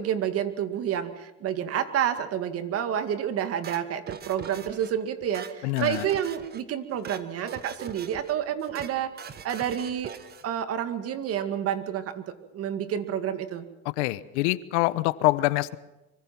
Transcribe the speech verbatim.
Bagian-bagian tubuh yang bagian atas atau bagian bawah, jadi udah ada kayak terprogram, tersusun gitu ya. Nah itu Bener. yang bikin programnya Kakak sendiri atau emang ada, eee, dari, eee, orang gym-nya yang membantu Kakak untuk membikin program itu? Oke, jadi kalau untuk programnya sen